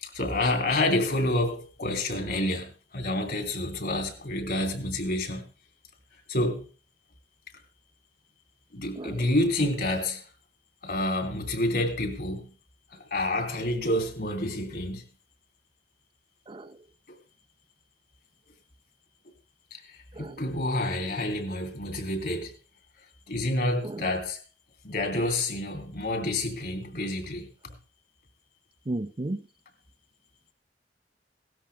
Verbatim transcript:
So I, I had a follow-up question earlier that I wanted to, to ask regards motivation. So do, do you think that uh, motivated people are actually just more disciplined? If people are highly, highly mo- motivated, is it not that they are just, you know, more disciplined basically? Mm-hmm.